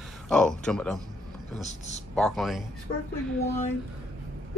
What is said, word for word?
Oh, talking about the sparkling. Sparkling wine.